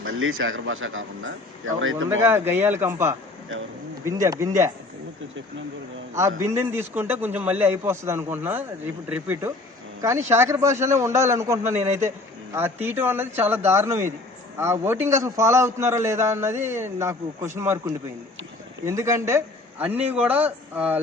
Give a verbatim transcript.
మళ్ళీ శేఖర్ భాష కాకుండా ఎవరైతే గయ్యాలి కంప బిందె బిందె ఆ బిందెని తీసుకుంటే కొంచెం మళ్ళీ అయిపోతుంది అనుకుంటున్నా రిపీట్. కానీ శేఖర్ భాషనే ఉండాలనుకుంటున్నా నేనైతే. ఆ తీయటం అన్నది చాలా దారుణం. ఇది ఆ ఓటింగ్ అసలు ఫాలో అవుతున్నారా లేదా అన్నది నాకు క్వశ్చన్ మార్క్ ఉండిపోయింది. ఎందుకంటే అన్ని కూడా